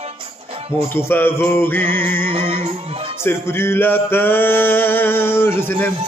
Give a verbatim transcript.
Mon tour favori, c'est le coup du lapin. Je sais même